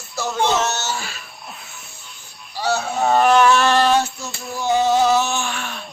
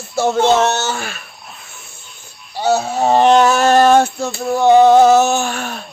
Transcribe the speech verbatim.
Astagfirullah. Astagfirullah.